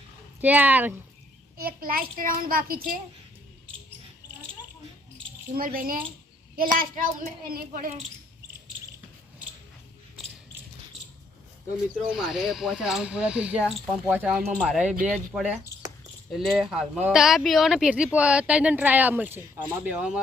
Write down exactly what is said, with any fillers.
ચાર. એક last round બાકી છે વિમલભાઈ ને. ये लास्ट राउंड में नहीं पड़े तो मित्रों मारे पांच राउंड पूरा થઈ ગયા પણ पांच राउंड માં મારે બે જ પડ્યા એટલે હાલમાં તા બેઓને ફેરથી ત્રણ ત્રણ ટ્રાય મળશે આમાં બેઓમાં